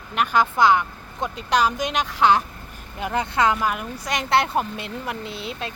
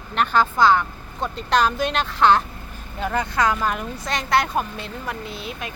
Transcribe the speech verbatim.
นะคะฝากกดติดตามด้วยนะคะเดี๋ยวราคามาต้องแจ้งใต้คอมเมนต์วันนี้ไป